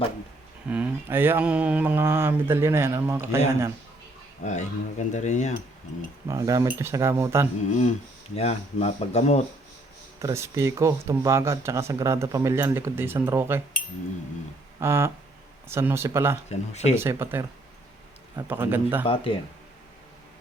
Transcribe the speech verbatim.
Hmm. Ay, ang mga medalya na yan, ang mga kakayahan yan. Ay, maganda rin yan. Mm. Mga gamit nyo sa gamutan. Mm-hmm. Yan, mga paggamot. Tres Pico, Tumbaga, at saka Sagrada Familia, likod de San Roque. Mm-hmm. Ah, San Jose pala. San Jose. San Jose Pater. Napakaganda. San Jose Pater.